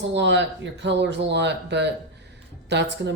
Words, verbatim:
a lot, your colors a lot, but that's gonna